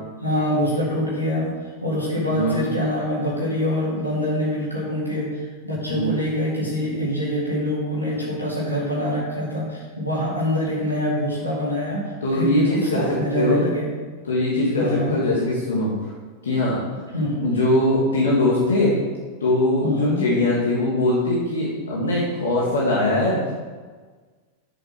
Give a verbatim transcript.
हाँ, घोंसला टूट गया और उसके बाद फिर हाँ। क्या नाम है बकरी और बंदर ने मिलकर उनके बच्चों को ले गए किसी एक जगह पे लोगों ने छोटा-सा घर बना रखा था, वहाँ अंदर एक नया घोंसला बनाया, तो फिर ये ये लोग चीज़ कर साथ में सकते रहने हो लगे। तो ये चीज़ कर सकते हाँ। हो जैसे कि सुनो, कि हाँ, हुँ। जो तीनों दोस्त थे, तो हुँ, जो हुँ। चिड़िया थी वो बोलती कि अब ना एक और फल आया है